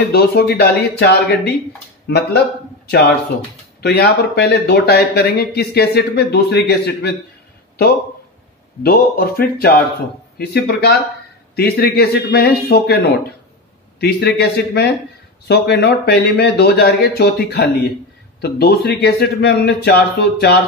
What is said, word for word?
दो सौ की डाली है, चार गड्डी मतलब चार सौ। तो यहां पर पहले दो टाइप करेंगे, किस कैसेट में, दूसरी कैसेट में, तो दो और फिर चार सौ। इसी प्रकार तीसरी कैसेट में है सौ के नोट, तीसरी कैसेट में है सौ के नोट, पहली में दो हजार के, चौथी खाली है, तो दूसरी कैसेट में हमने चार सौ चार